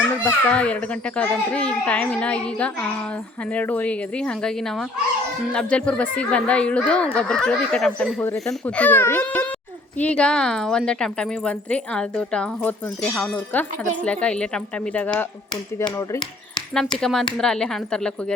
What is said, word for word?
ಅನ್ನದ ಬಸ್ಸ ಎರಡು ಗಂಟೆಗೆ ಆದಂತ್ರಿ. ಈಗ ಟೈಮ್ ಇನ್ನು ಈಗ ಹನ್ನೆರಡುವರೆ ಆಗ್ಯದ್ರಿ. ಹಾಗಾಗಿ ನಾವು ಅಫ್ಜಲ್ಪುರ ಬಸ್ಸಿಗೆ ಬಂದ ಇಳಿದು ಗೊಬ್ಬರ ಕೀಳೋದು ಈ ಕಡೆ ಟಮ್ ಟಮಿಗೆ ಹೋದ್ರಿ ಅಂತ ಕೂತಿದ್ದೇವೆ ರೀ. ಈಗ ಒಂದು ಟಮ್ ಟಮಿಗೆ ಬಂತ್ರಿ, ಅದು ಟ ಹೋತಂತ್ರಿ ಹಾವ್ನೂರ್ಕ. ಅದ್ರ ಸಲಕ ಇಲ್ಲೇ ಟಮ್ ಟಮಿದಾಗ ಕುಂತಿದ್ದೇವೆ ನೋಡ್ರಿ. ನಮ್ಮ ಚಿಕ್ಕಮ್ಮ ಅಂತಂದ್ರೆ ಅಲ್ಲೇ ಹಣ್ಣು ತರ್ಲಕ್ಕೆ ಹೋಗ್ಯಾರ.